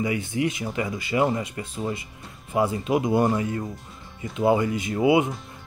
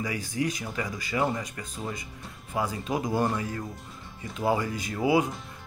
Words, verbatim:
ainda existe em Alter do Chão, né? As pessoas fazem todo ano aí o ritual religioso,